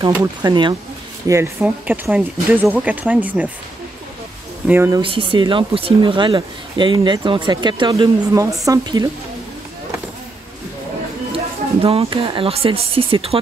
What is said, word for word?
quand vous le prenez. Hein. Et elles font deux euros quatre-vingt-dix-neuf. Mais on a aussi ces lampes aussi murales. Il y a une lettre, donc c'est un capteur de mouvement sans pile. Donc, alors celle-ci, c'est trois